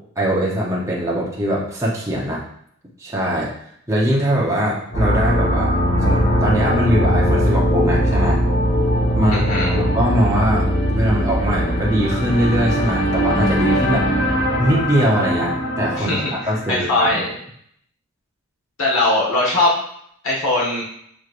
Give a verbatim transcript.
ไอ โอ เอส อะมันเป็นระบบที่แบบเสถียรนะใช่แล้วยิ่งถ้าแบบว่าเราได้แบบว่าสมมติตอนเนี้ยมันมีแบบ iPhone สิบหก Pro Max ใช่ไหมมัน อือหือผมก็มองว่าเวลามันออกใหม่มันก็ดีขึ้นเรื่อยๆใช่ไหมแต่ว่าอาจจะดีขึ้นแบบนิดเดียวอะไรเงี้ยแต่คนก็ซื้อไม่ค่อย แต่เราเราชอบ iPhone